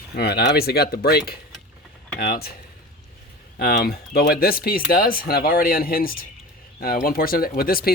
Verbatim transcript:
All right, I obviously got the brake out. Um, but what this piece does, and I've already unhinged uh, one portion of it, what this piece